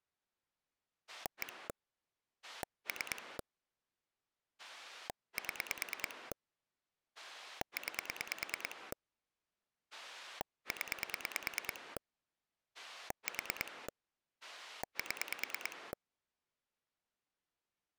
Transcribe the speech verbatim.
(no speech)